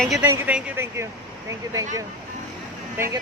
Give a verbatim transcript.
Thank you, thank you, thank you, thank you. Thank you, thank you. Thank you.